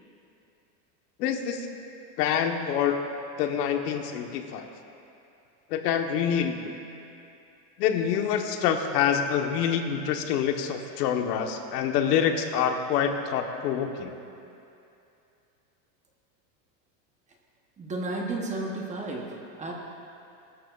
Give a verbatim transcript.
There's this band called the nineteen seventy-five that I'm really into. Their newer stuff has a really interesting mix of genres, and the lyrics are quite thought provoking. The nineteen seventy-five. I,